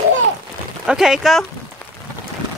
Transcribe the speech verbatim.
Okay, go.